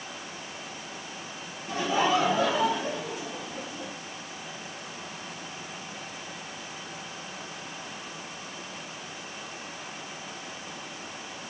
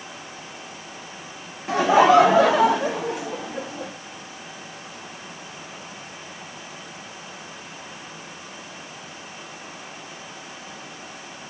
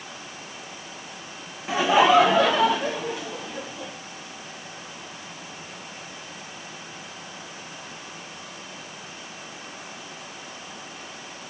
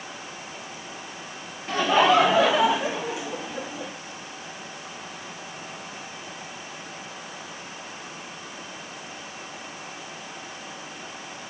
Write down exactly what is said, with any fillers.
(no speech)